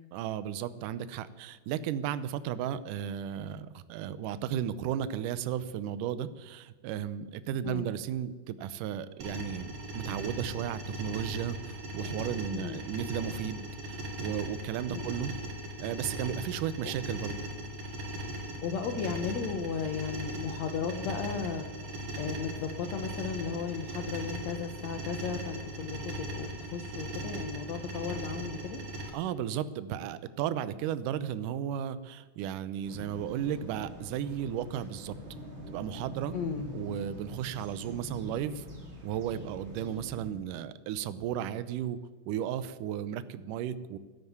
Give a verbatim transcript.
آه بالضبط، عندِك حق. لكن بعد فترة بقى آآ آآ وأعتقد إن كورونا كان ليها سبب في الموضوع ده، آمم ابتدت بقى إمم. المدرسين تبقى ف يعني متعوّدة شوية على التكنولوجيا وحوار إن النت ده مفيد و والكلام ده كُلّه، آآ بس كان بيبقى في شوية مشاكل برضه. وبقوا بيعملوا يعني محاضرات بقى آآ متضبّطة مثلًا اللي هو المحاضرة يوم كذا الساعة كذا، فأنتم كلّكم تبقوا تخشوا وكده، يعني الموضوع تطوّر معاهم كده؟ آه بالضبط، بقى اتطوّر بعد كده لدرجة إن هو يعني زي ما باقول لِك بقى زي الواقع بالضبط، تبقى محاضرة إمم. وبنخش على Zoom مثلًا live وهو يبقى قدّامه مثلًا السبورة عادي و ويُقف ومركّب مايك و